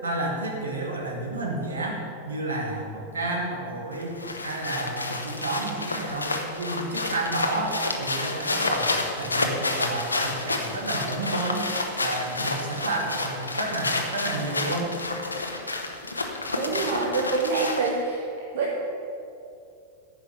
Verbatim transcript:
ta làm thiết kế gọi là những hình dáng như là quả cam, quả ổi hay là những nhóm những chiếc ăn đó thì sẽ có thể rất là giống hơn và sáng tạo rất là rất là nhiều luôn. Đúng rồi, tôi cũng thấy